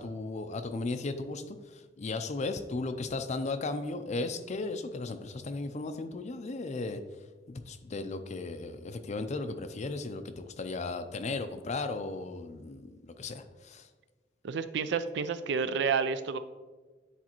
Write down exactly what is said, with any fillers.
tu, a tu conveniencia y a tu gusto, y a su vez tú lo que estás dando a cambio es que eso, que las empresas tengan información tuya de, de, de lo que, efectivamente, de lo que prefieres y de lo que te gustaría tener o comprar o lo que sea. Entonces, ¿piensas, piensas que es real esto